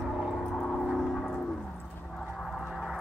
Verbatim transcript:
(no speech)